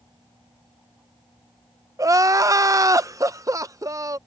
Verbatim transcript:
Oh!